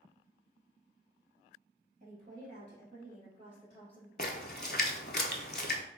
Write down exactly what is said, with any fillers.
And he pointed out to Eponine across the Thompson.